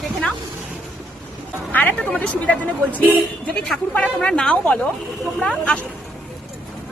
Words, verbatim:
দেখে নাও। আর একটা তোমাদের সুবিধার জন্য বলছি, যদি ঠাকুরপাড়া তোমরা নাও বলো, তোমরা আসো।